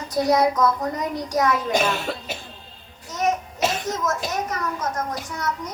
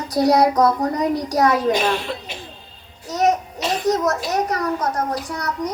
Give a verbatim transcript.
ছেলে আর কখনোই নিতে আসবে না। এ এ কি এ কেমন কথা বলছেন আপনি?